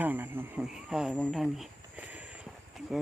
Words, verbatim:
ทางนั้นน้ำฝนพายบางทางนี้